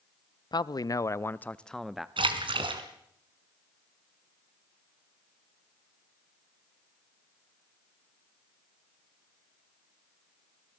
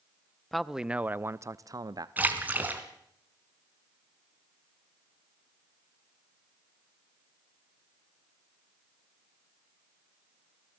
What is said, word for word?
Probably know what I want to talk to Tom about.